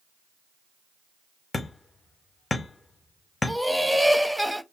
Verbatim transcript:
(no speech)